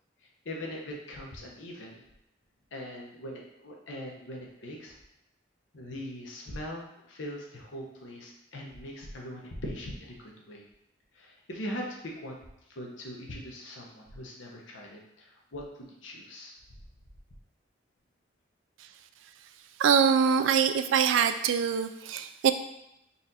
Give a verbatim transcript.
even if it becomes uneven. And when it and when it bakes, the smell fills the whole place and makes everyone impatient in a good way. If you had to pick one food to introduce to someone who's never tried it, what would you choose? Um, I if I had to